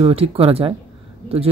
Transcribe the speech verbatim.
ঠিক করা যায়। তো যে